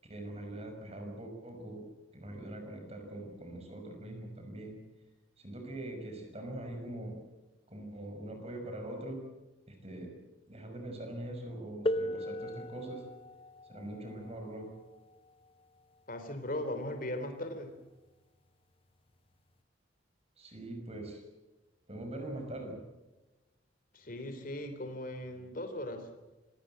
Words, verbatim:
que nos ayuda a despejar un poco, que nos ayuda a conectar con, con nosotros mismos también. Siento que, que si estamos ahí como, como un apoyo para el otro, este, dejar de pensar en eso o sobrepasar todas estas cosas será mucho mejor, ¿no? Fácil, bro, vamos al billar más tarde. Sí, pues podemos vernos más tarde. Sí, sí, como en dos horas.